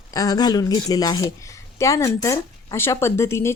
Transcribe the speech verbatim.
घालून घेतलेलं आहे. त्यानंतर अशा पद्धतीने